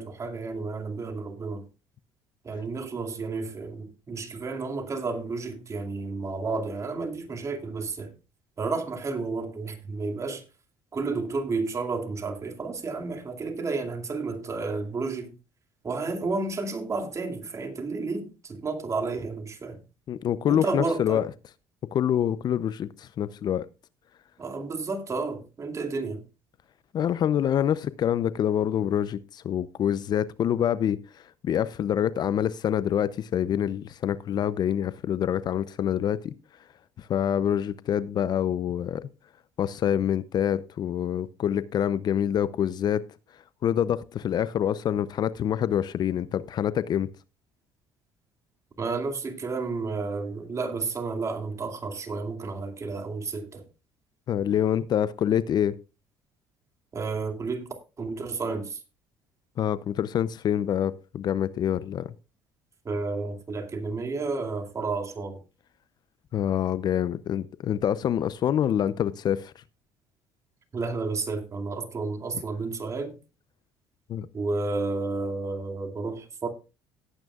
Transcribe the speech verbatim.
أو حاجة يعني ما يعلم بها إلا ربنا. يعني نخلص يعني في مش كفاية إن هما كذا بروجكت يعني مع بعض، يعني أنا ما عنديش مشاكل، بس الرحمة حلوة برضه ما يبقاش كل دكتور بيتشرط ومش عارف إيه. خلاص يا عم إحنا كده كده يعني هنسلم الت- البروجكت وه- ومش هنشوف بعض تاني، فأنت ليه ليه تتنطط عليا؟ أنا مش فاهم. وكله أنت في نفس أخبارك طيب؟ الوقت، وكله كل البروجيكتس في نفس الوقت. آه بالظبط. أه أنت إيه الدنيا؟ أنا الحمد لله، أنا نفس الكلام ده كده برضه، بروجيكتس وكويزات كله بقى بي بيقفل درجات أعمال السنة دلوقتي، سايبين السنة كلها وجايين يقفلوا درجات أعمال السنة دلوقتي. فبروجكتات بقى و واسايمنتات وكل الكلام الجميل ده وكويزات، كل ده ضغط في الآخر. وأصلا الامتحانات يوم واحد وعشرين، أنت امتحاناتك امتى؟ ما نفس الكلام. آه، لا بس أنا لا أنا متأخر شوية، ممكن على كده أول ستة. آه، ليه وأنت في كلية ايه؟ آه كلية كمبيوتر ساينس. اه، كمبيوتر ساينس فين بقى، في جامعة ايه ولا؟ في, في الأكاديمية، آه، فرع أسوان. اه جامد. انت انت اصلا من اسوان ولا انت بتسافر؟ لا أنا بسافر، أنا أصلا أصلا من سوهاج، وبروح